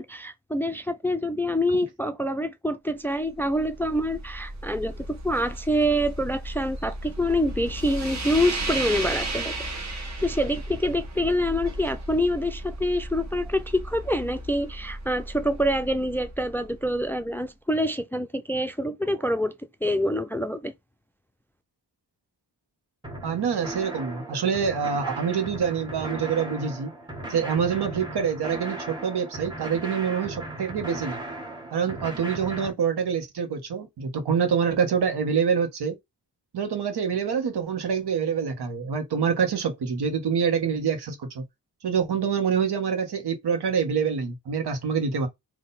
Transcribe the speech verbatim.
ওদের সাথে যদি আমি কোলাবরেট করতে চাই তাহলে তো আমার যতটুকু আছে প্রোডাকশান তার থেকে অনেক বেশি মানে হিউজ পরিমাণে বাড়াতে হবে। তো সেদিক থেকে দেখতে গেলে আমার কি এখনই ওদের সাথে শুরু করাটা ঠিক হবে, নাকি ছোট করে আগে নিজে একটা বা দুটো ব্রাঞ্চ খুলে সেখান থেকে শুরু করে পরবর্তীতে এগোনো ভালো হবে? আর না না সেরকম না। আসলে আহ, আমি যদি জানি বা আমি যতটা বুঝেছি যে অ্যামাজন বা ফ্লিপকার্টে যারা কিন্তু ছোট ব্যবসায়ী তাদের কিন্তু মনে হয় সব থেকে বেশি না। কারণ আহ, তুমি যখন তোমার প্রোডাক্টটাকে লিস্টেড করছো, যতক্ষণ না তোমার কাছে ওটা অ্যাভেলেবেল হচ্ছে, ধরো তোমার কাছে অ্যাভেলেবেল আছে তখন সেটা কিন্তু অ্যাভেলেবেল দেখাবে। এবার তোমার কাছে সবকিছু যেহেতু তুমি এটাকে নিজে অ্যাক্সেস করছো, তো যখন তোমার মনে হয় যে আমার কাছে এই প্রোডাক্টটা অ্যাভেলেবেল নেই, আমি আর কাস্টমারকে দিতে পারবো